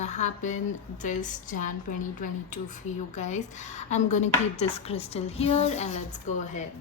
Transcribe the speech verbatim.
happened this January twenty twenty-two for you guys. I'm gonna keep this crystal here and let's go ahead.